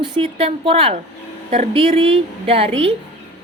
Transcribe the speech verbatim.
Fungsi temporal terdiri dari